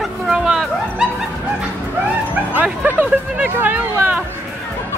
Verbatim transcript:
Throw up. I listen to Kyle laugh.